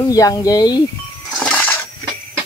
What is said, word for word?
Dần gì